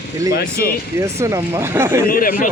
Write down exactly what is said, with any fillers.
ಇಲ್ಲಿ ಎಸ್ಸು ನಮ್ಮ